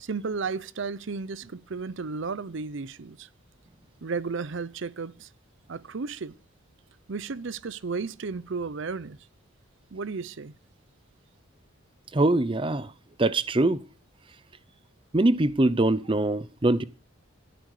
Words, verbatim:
Simple lifestyle changes could prevent a lot of these issues. Regular health checkups are crucial. We should discuss ways to improve awareness. What do you say? Oh, yeah, that's true. Many people don't know, don't